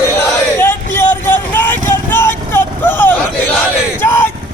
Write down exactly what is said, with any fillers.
కేటీఆర్ గారి నాయకత్వం